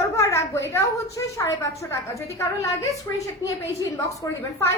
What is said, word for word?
ঘর রাখবো, এটাও হচ্ছে সাড়ে পাঁচশো টাকা। যদি কারো লাগে স্ক্রিনশট নিয়ে পেজে ইনবক্স করে দিবেন।